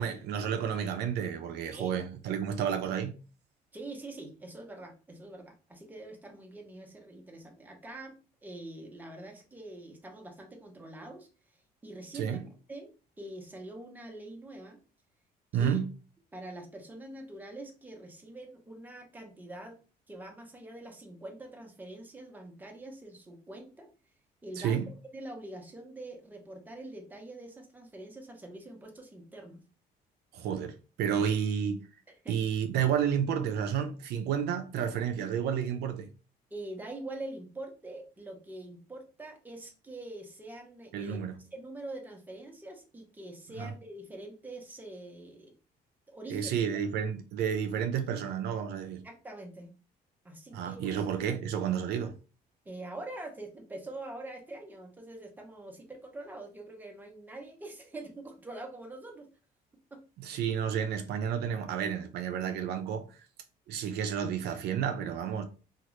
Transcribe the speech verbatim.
Hombre, no solo económicamente, porque, Sí, joder, tal y como estaba la cosa ahí. sí, sí, sí, eso es verdad, eso es verdad. Así que debe estar muy bien y debe ser interesante. Acá, eh, la verdad es que estamos bastante controlados y Sí. recientemente eh, salió una ley nueva que ¿Mm? para las personas naturales que reciben una cantidad que va más allá de las cincuenta transferencias bancarias en su cuenta, el banco Sí. tiene la obligación de reportar el detalle de esas transferencias al Servicio de Impuestos Internos. Joder. Pero y, y da igual el importe, o sea, son cincuenta transferencias, da igual de qué importe. Eh, da igual el importe, lo que importa es que sean El eh, número. ese número de transferencias y que sean Ajá. de diferentes eh, Eh, orígenes. sí, de, diferent- de diferentes personas, ¿no? Vamos a decir. Exactamente. Así Ah, ¿y eso que por qué? ¿Eso cuándo ha salido? eh, ahora se empezó ahora este año, entonces estamos hiper controlados. Yo creo que no hay nadie que esté tan controlado como nosotros. Sí, no sé, en España no tenemos. A ver, en España es verdad que el banco sí que se lo dice a Hacienda, pero vamos.